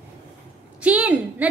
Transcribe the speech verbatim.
चीन